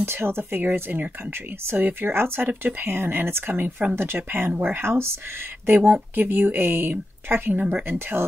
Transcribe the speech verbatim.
until the figure is in your country. So if you're outside of Japan and it's coming from the Japan warehouse, they won't give you a tracking number until